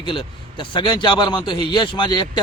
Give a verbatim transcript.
केलं त्या सगळ्यांचे आभार मानतो। हे यश माझ्या एकट्या